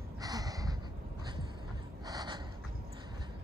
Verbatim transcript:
(no speech)